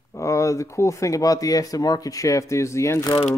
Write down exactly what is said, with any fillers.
Uh, the cool thing about the aftermarket shaft is the end jar